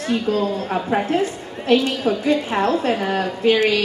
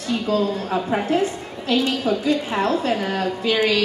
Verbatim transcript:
Qigong uh, practice, aiming for good health and a very